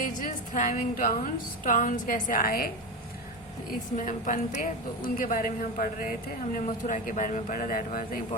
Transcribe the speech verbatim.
Thriving towns towns कैसे आए इसमें पन पे, तो उनके बारे में हम पढ़ रहे थे। हमने मथुरा के बारे में पढ़ा, दैट वाज द